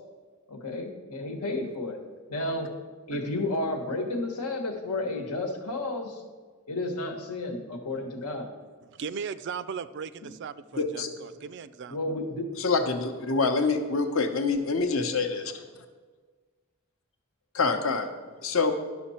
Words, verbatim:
Okay, and he paid for it. Now, if you are breaking the Sabbath for a just cause, it is not sin according to God. Give me an example of breaking the Sabbath for a just cause. Give me an example. Well, we, so like, do I, let me, real quick, let me, let me just say this. Con, con. So